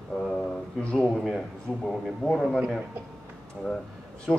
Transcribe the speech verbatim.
тяжелыми зубовыми боронами. Все,